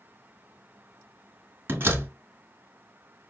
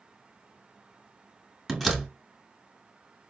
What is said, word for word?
(no speech)